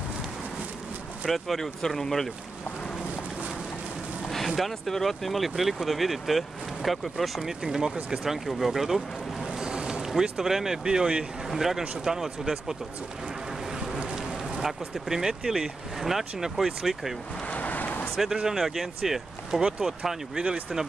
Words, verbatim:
pretvori u crnu mrlju. Danas ste verovatno imali priliku da vidite kako je prošao miting Demokratske stranke u Beogradu. U isto vreme je bio i Dragan Šutanovac u Despotovcu. Ako ste primetili način na koji slikaju sve državne agencije, pogotovo Tanjug, videli ste na